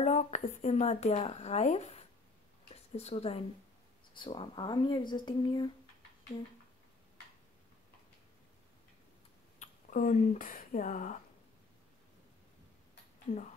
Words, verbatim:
Lock ist immer der Reif. Das ist so dein, das ist so am Arm hier, dieses Ding hier. hier. Und ja, genau.